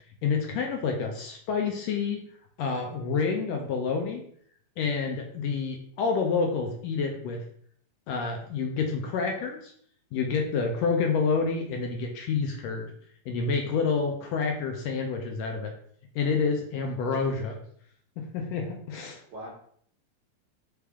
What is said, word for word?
and it's kind of like a spicy uh, ring of bologna, and the all the locals eat it with. Uh, you get some crackers, you get the Krogan bologna, and then you get cheese curd, and you make little cracker sandwiches out of it, and it is ambrosia. Wow.